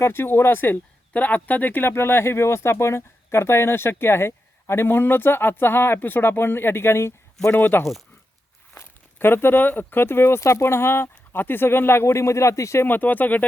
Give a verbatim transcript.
प्रकारची ओढ असेल तर आत्ता देखील आपल्याला हे व्यवस्थापन करता येणं शक्य आहे आणि म्हणूनच आजचा हा एपिसोड आपण या ठिकाणी बनवत आहोत। खरं तर खत व्यवस्थापन हा अतिसघन लागवडीमधील अतिशय महत्त्वाचा घटक